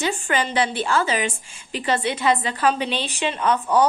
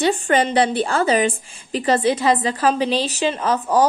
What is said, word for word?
different than the others because it has the combination of all